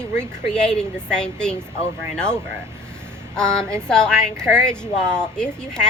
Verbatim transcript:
recreating the same things over and over. Um, and so I encourage you all, if you have